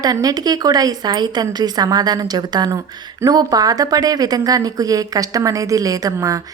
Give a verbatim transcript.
వాటన్నిటికీ కూడా ఈ సాయి తండ్రి సమాధానం చెబుతాను. నువ్వు బాధపడే విధంగా నీకు ఏ కష్టం అనేది లేదమ్మా.